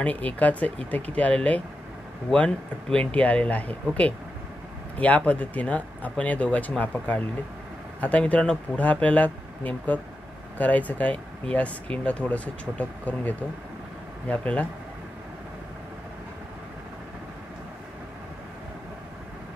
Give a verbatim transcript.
आणि एकाचं इथं किती आलेलं आहे वन ट्वेंटी आलेलं आहे. ओके, या पद्धतीनं आपण या दोघांची मापं काढलेली. आता मित्रांनो पुढं आपल्याला नेमकं करायचं काय, मी या स्क्रीनला थोडंसं छोटं करून घेतो म्हणजे आपल्याला